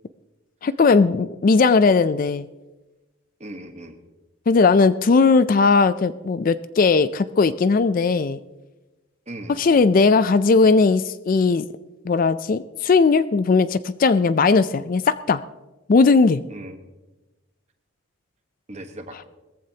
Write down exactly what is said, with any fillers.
할 거면 미장을 해야 되는데. 음, 음. 근데 나는 둘 다 뭐 몇 개 갖고 있긴 한데, 음. 확실히 내가 가지고 있는 이, 수- 이 뭐라지? 수익률? 보면 진짜 국장 그냥 마이너스야. 그냥 싹 다. 모든 게. 음. 근데 진짜 막